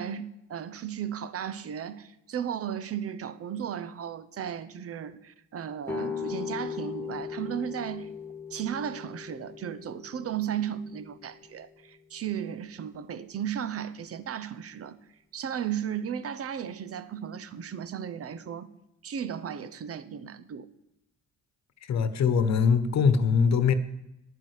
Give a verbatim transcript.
呃出去考大学，最后甚至找工作，然后再就是呃组建家庭以外，他们都是在其他的城市的，就是走出东三省的那种感觉，去什么北京、上海这些大城市了。相当于是因为大家也是在不同的城市嘛，相对于来说聚的话也存在一定难度。是吧？这我们共同都面